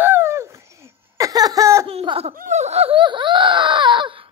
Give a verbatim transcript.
Mama.